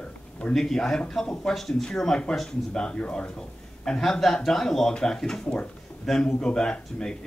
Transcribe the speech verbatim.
Or Nikki, I have a couple questions. Here are my questions about your article. And have that dialogue back and forth. Then we'll go back to make